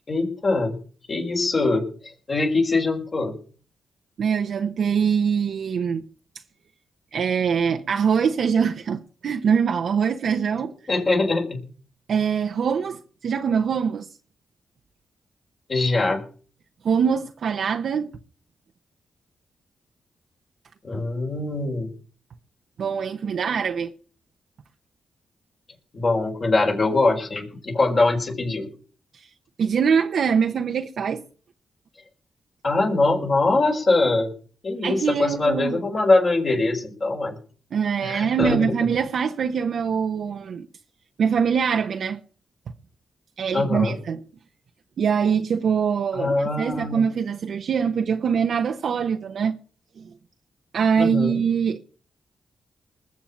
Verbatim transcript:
Eita, que isso? Mas e o que que você jantou? Meu, eu jantei é, arroz, feijão, normal, arroz, feijão, é, hummus. Você já comeu hummus? Já. Hummus, coalhada. Hum, Bom, hein? Comida árabe. bom, comida árabe eu gosto, hein? E qual, da onde você pediu? Pedi nada, é minha família que faz. Ah, não, nossa! Que É isso, que da próxima vez eu eu. vou mandar meu endereço, então, mas. É, meu, minha família faz porque o meu. Minha família é árabe, né? É Aham. libanesa. E aí, tipo, na sexta, Ah, como eu fiz a cirurgia, eu não podia comer nada sólido, né? uhum. Aí